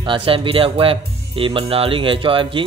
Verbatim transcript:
à, xem video của em thì mình à, liên hệ cho em Chiến